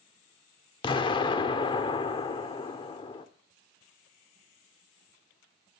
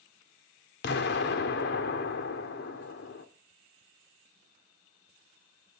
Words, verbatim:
(no speech)